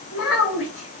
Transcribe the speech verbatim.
Mouse.